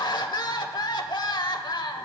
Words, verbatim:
(no speech)